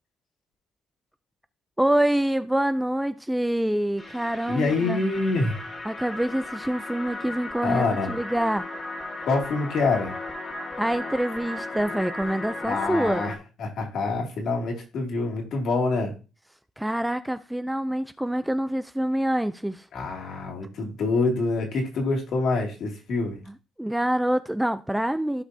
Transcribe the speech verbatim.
Oi, boa noite. E Caramba, aí? acabei de assistir um filme aqui, vim correndo te Ah, ligar. qual filme que era? A entrevista foi recomendação sua. Ah, finalmente tu viu. Muito bom, né? Caraca, finalmente, como é que eu não vi esse filme antes? Ah, muito doido, né? O que que tu gostou mais desse filme? Garoto, não, pra mim.